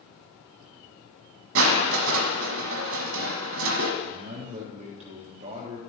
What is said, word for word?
Remember me to daughter